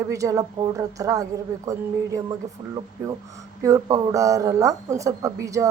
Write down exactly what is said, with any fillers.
ಬೀಜ ಎಲ್ಲ ಪೌಡರ್ ಥರ ಆಗಿರಬೇಕು. ಒಂದು ಮೀಡಿಯಮ್ ಆಗಿ ಫುಲ್ಲು ಪ್ಯೂ ಪ್ಯೂರ್ ಪೌಡರ್ ಅಲ್ಲ, ಒಂದು ಸ್ವಲ್ಪ ಬೀಜ